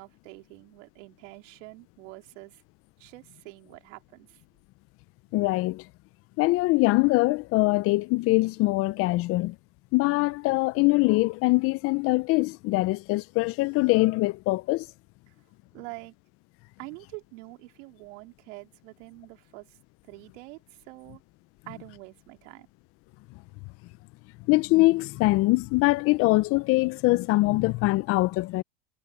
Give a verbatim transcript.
of dating with intention versus just seeing what happens. Right. When you're younger, uh, dating feels more casual. But uh, in your late twenties and thirties, there is this pressure to date with purpose. Like, I need to know if you want kids within the first three dates so I don't waste my time. Which makes sense, but it also takes uh, some of the fun out of it.